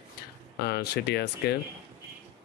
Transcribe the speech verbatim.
সেটি আজকে